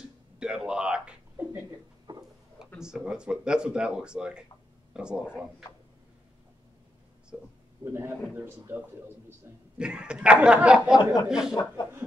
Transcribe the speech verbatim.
Deadlock. So that's what that's what that looks like. That was a lot of fun. So wouldn't happen if there was some DuckTales, I'm just saying.